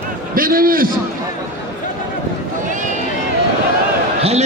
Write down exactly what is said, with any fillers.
Deneriz.